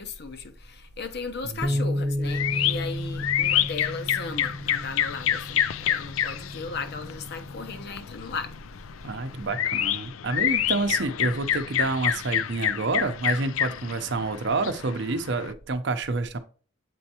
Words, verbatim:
sujo. Eu tenho duas cachorras, né? E aí uma delas ama nadar no lago, assim. Ela não pode ver o lago, ela já sai correndo e já entra no lago. Ai, que bacana. Amigo, então assim, eu vou ter que dar uma saidinha agora, mas a gente pode conversar uma outra hora sobre isso. Tem um cachorro que está